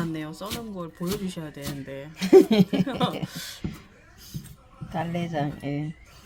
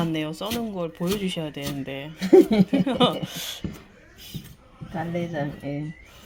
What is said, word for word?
맞네요. 써는 걸 보여주셔야 되는데. 달래장, 예.